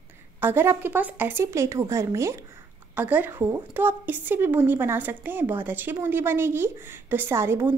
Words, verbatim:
अगर आपके पास ऐसी प्लेट हो घर में, अगर हो तो आप इससे भी बूंदी बना सकते हैं, बहुत अच्छी बूंदी बनेगी। तो सारे बूंदी